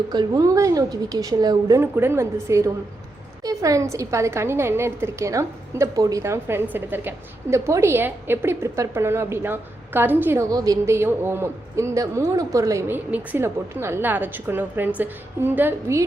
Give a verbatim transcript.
உங்கள் நோட்டிஃபிகேஷனில் உடனுக்குடன் வந்து சேரும். ஓகே ஃப்ரெண்ட்ஸ், இப்போ அதுக்காண்டி நான் என்ன எடுத்திருக்கேன்னா இந்த பொடி தான் ஃப்ரெண்ட்ஸ் எடுத்திருக்கேன். இந்த பொடியை எப்படி ப்ரிப்பேர் பண்ணணும் அப்படின்னா, கரிஞ்சீரகம், வெந்தயம், ஓமம் இந்த மூணு பொருளையுமே மிக்சியில் போட்டு நல்லா அரைச்சிக்கணும் ஃப்ரெண்ட்ஸ். இந்த வீ